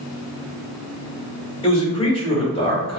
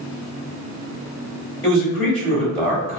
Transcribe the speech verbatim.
It was a creature of a dark